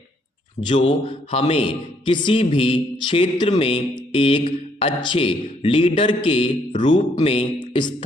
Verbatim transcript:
जो हमें किसी भी क्षेत्र में एक अच्छे लीडर के रूप में